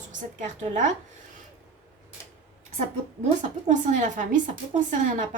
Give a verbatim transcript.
sur cette carte-là. Ça peut, bon, ça peut concerner la famille, ça peut concerner un appartement.